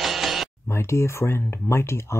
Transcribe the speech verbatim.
My dear friend, mighty